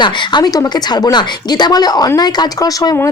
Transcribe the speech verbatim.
না, আমি তোমাকে ছাড়বো না। গীতা বলে অন্যায় কাজ করার সময় মনে